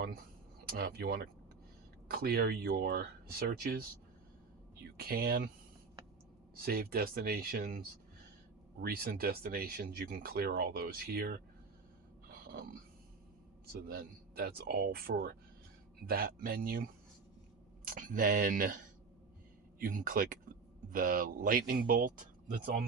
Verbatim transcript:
Uh, if you want to clear your searches, you can. Save destinations, recent destinations, you can clear all those here. Um, so then that's all for that menu. Then you can click the lightning bolt that's on